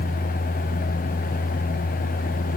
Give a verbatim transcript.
(no speech)